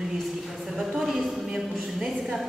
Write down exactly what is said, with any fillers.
Львівській консерваторії Соломія Кушеницька